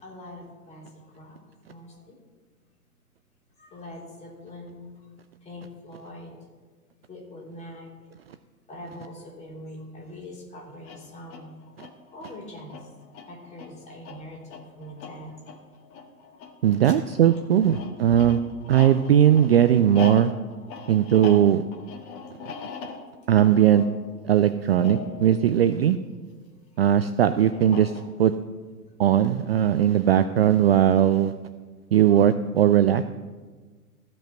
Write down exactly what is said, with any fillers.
a lot of plastic rock mostly. Led Zeppelin, Pink Floyd, Fleetwood Mac, but I've also been re- rediscovering some older jazz records I inherited from my dad. That's so cool. Um, I've been getting more into ambient electronic music lately. Uh, stuff you can just put on uh, in the background while you work or relax.